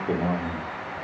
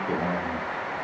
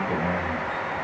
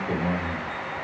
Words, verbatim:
Good morning.